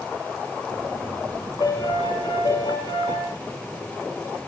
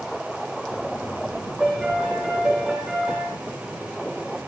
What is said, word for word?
(no speech)